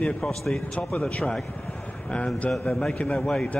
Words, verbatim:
across the top of the track, and uh, they're making their way down.